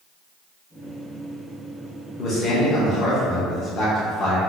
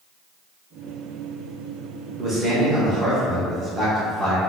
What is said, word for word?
He was standing on the hearthrug with his back to the fire.